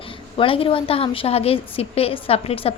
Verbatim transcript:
ಒಳಗಿರುವಂತಹ ಅಂಶ ಹಾಗೆ ಸಿಪ್ಪೆ ಸಪ್ರೇಟ್ ಸಪ್ರೇಟ್